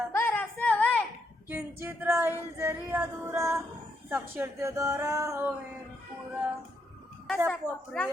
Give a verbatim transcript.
बराचसा वय किंचित राहील जरी अधुरा साक्षरतेद्वारा होईल पुरा.